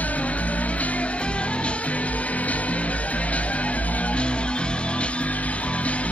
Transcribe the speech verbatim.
(no speech)